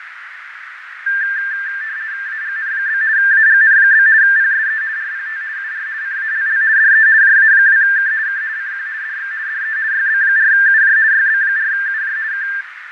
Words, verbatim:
(no speech)